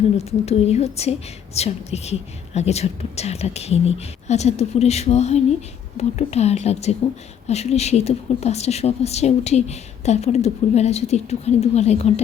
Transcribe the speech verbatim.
নতুন তৈরি হচ্ছে, চলো দেখি আগে ঝটপট চাটা খেয়ে নিই। আচ্ছা দুপুরে শোয়া হয়নি, বড্ড টায়ার্ড লাগছে গো। আসলে সেই তো ভোর পাঁচটা শোয়া পাঁচটায় উঠি, তারপরে দুপুরবেলা যদি একটুখানি দু আড়াই ঘন্টা